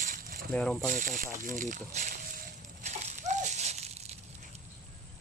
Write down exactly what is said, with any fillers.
Meron pang isang saging dito.